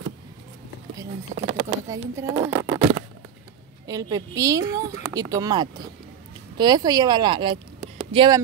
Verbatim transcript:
Espérense que esta cosa está bien trabada. El pepino y tomate. Todo eso lleva la, la lleva